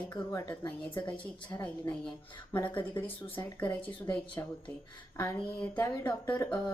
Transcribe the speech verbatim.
करू वाटत नाही आहे, जगायची इच्छा राहिली नाही आहे, मला कधी कधी सुसाईड करायची सुद्धा इच्छा होते. आणि त्यावेळी डॉक्टर